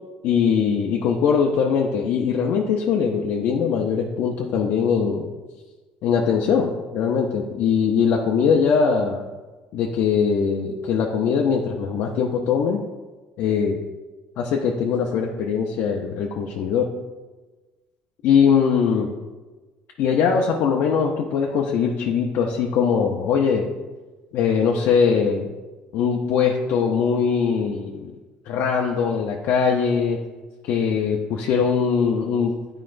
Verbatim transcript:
Y, y concuerdo totalmente. Y, y realmente eso le, le brinda mayores puntos también en, en atención, realmente. Y, y la comida ya, de que, que la comida mientras más tiempo tome, eh, hace que tenga una peor experiencia el, el consumidor. Y, mm, y allá, o sea, por lo menos tú puedes conseguir chivito así como, oye, eh, no sé, un puesto muy random en la calle, que pusieron un, un